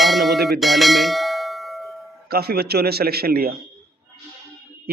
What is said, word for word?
नवोदय विद्यालय में काफ़ी बच्चों ने सिलेक्शन लिया।